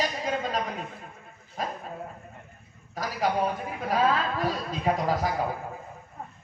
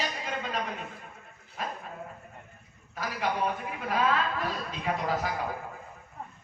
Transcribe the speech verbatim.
Kira apa nih? Hah? Tangan kamu aja ini benar. Ika tola sangkau.